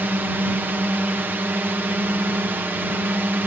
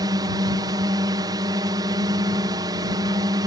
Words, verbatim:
(no speech)